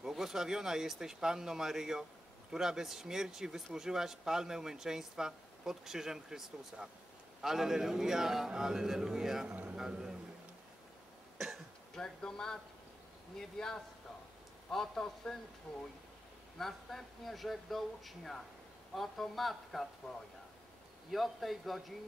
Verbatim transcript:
Błogosławiona jesteś, Panno Maryjo, która bez śmierci wysłużyłaś palmę męczeństwa pod krzyżem Chrystusa. Alleluja, alleluja, alleluja. Rzekł do matki: niewiasto, oto syn twój. Następnie rzekł do ucznia: oto matka twoja. I od tej godziny